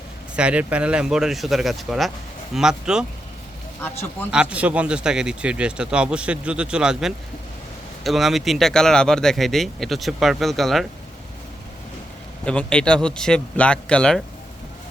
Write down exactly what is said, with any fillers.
সাইডের প্যানেলে এমব্রয়ডারি সুতার কাজ করা, মাত্র আটশো পঞ্চাশ টাকায় দিচ্ছি এই ড্রেসটা। তো অবশ্যই দ্রুত চলে আসবেন। এবং আমি তিনটা কালার আবার দেখাই দিই। এটা হচ্ছে পার্পল কালার, এবং এটা হচ্ছে ব্ল্যাক কালার,